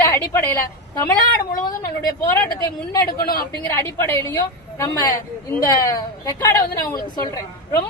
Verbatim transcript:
அடிப்படையில தமிழ்நாடு முழுவதும் நம்மளுடைய போராட்டத்தை முன்னெடுக்கணும் அப்படிங்கிற அடிப்படையிலையும் நம்ம இந்த ரெக்கார்டை வந்து நான் உங்களுக்கு சொல்றேன். ரொம்ப